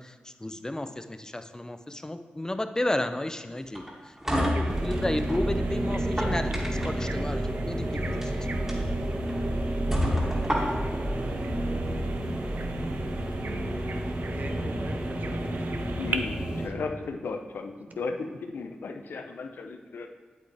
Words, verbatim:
روزبه مافیاس، مهدی شصت و نه مافیاس، شما اینا باید ببرن آقای شینای جی. این رای دو بدید به این مافیا که ندید اسکار اشتباه رو بدید به